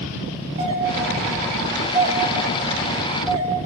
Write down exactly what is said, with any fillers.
(no speech)